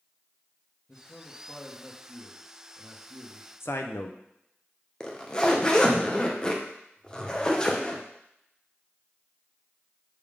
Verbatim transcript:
Side note: